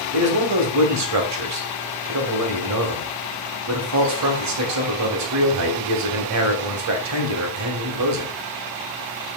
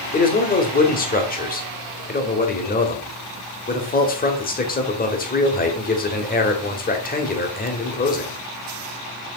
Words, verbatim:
It is one of those wooden structures, I don't know whether you know them, with a false front that sticks up above its real height and gives it an air at once rectangular and imposing.